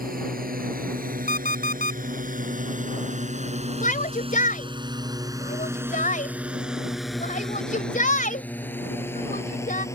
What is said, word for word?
Why won't you die? Why won't you die? Why won't you die?